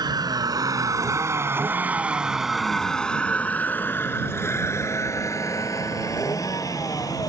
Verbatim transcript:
(no speech)